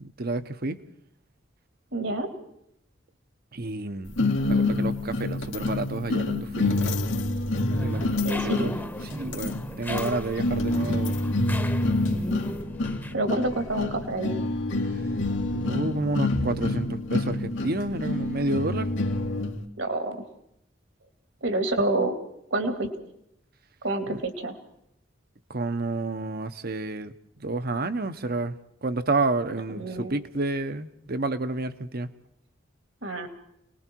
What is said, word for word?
de la vez que fui. ¿Ya? Y me acuerdo que los cafés eran súper baratos allá cuando fui. Sí, tengo, tengo ganas de viajar de nuevo. ¿Pero cuánto cuesta un café ahí? Uh, como unos cuatrocientos pesos argentinos, era como medio dólar. No. Pero eso, ¿cuándo fuiste? ¿Cómo qué fecha? Como hace dos años, será. Cuando estaba en su Mm, peak de, de mala economía argentina. Ah.